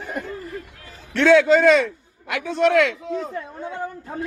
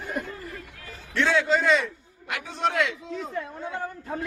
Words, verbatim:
কি রে কই রে আইতো জোরে